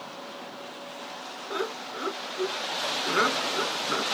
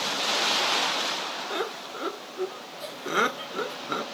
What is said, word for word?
(no speech)